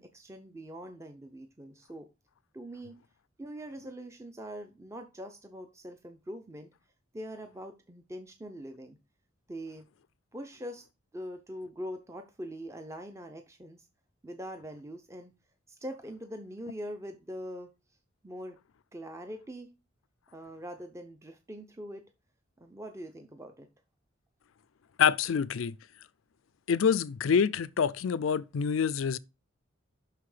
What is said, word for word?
extend beyond the individual. So, to me, New Year resolutions are not just about self improvement, they are about intentional living. They push us to, to grow thoughtfully, align our actions with our values, and step into the new year with the more clarity uh, rather than drifting through it. Um, what do you think about it? Absolutely. It was great talking about New Year's res-